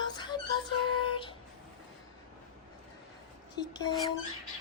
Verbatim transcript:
Hi, Buzzard. Deacon.